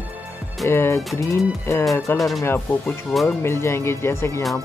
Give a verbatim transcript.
green colour में आपको कुछ वर्ड मिल जाएंगे, जैसे कि यहाँ